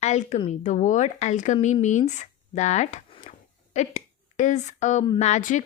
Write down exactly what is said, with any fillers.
alchemy. The word alchemy means that it is a magic